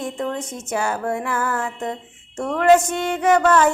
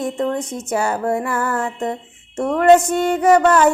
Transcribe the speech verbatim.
तुळशीच्या वनात तुळशी ग बाई